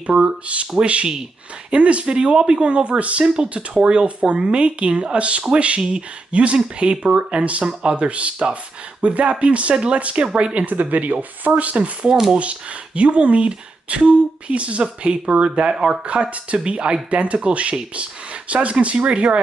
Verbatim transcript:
paper squishy. In this video, I'll be going over a simple tutorial for making a squishy using paper and some other stuff. With that being said, let's get right into the video. First and foremost, you will need two pieces of paper that are cut to be identical shapes. So as you can see right here, I